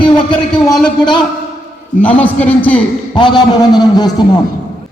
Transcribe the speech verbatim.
ప్రతి ఒక్కరికి వాళ్ళు కూడా నమస్కరించి పాదాభివందనం చేస్తున్నాం.